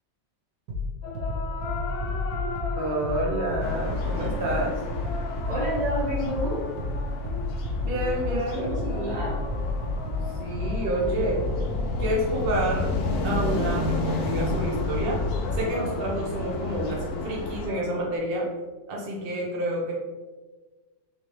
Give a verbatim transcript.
Hola, ¿cómo estás? Hola, ¿todo bien tú? Bien, bien, ¿Quieres aquí. jugar? Sí, oye, ¿quieres jugar a una que me diga sobre historia? Sé que nosotras no somos como unas frikis en esa materia, así que creo que